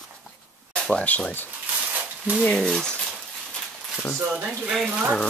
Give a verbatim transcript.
flashlight. Yes. So thank you very much. Uh-huh.